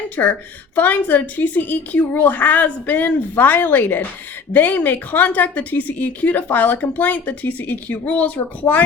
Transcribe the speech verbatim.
Center finds that a T C E Q rule has been violated, they may contact the T C E Q to file a complaint. The T C E Q rules require